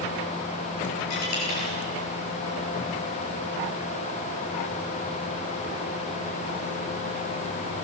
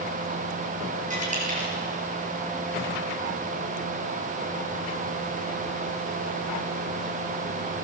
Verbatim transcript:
(no speech)